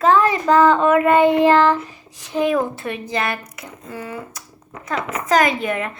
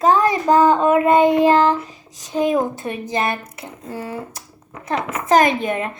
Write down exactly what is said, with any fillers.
Galiba oraya şey oturacak. Hmm, tamam söylüyorum.